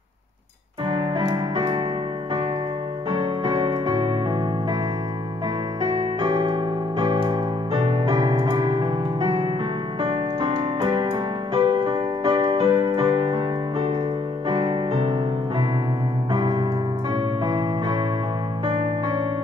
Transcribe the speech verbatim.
(no speech)